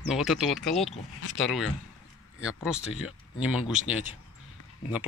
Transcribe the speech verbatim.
Но вот эту вот колодку, вторую, я просто ее не могу снять.